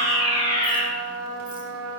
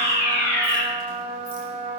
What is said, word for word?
(no speech)